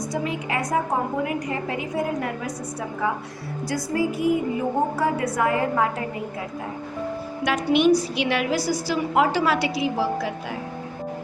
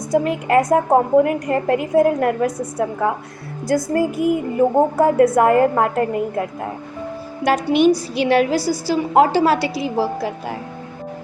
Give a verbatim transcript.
System एक ऐसा component है पेरिफेरल नर्वस सिस्टम का जिसमें कि लोगों का डिज़ायर मैटर नहीं करता है। दैट मीन्स ये नर्वस सिस्टम ऑटोमेटिकली वर्क करता है।